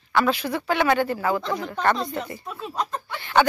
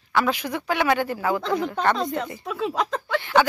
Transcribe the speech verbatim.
আমরা সুযোগ পেলে মেরে দিব না, ও তো কাঁদিস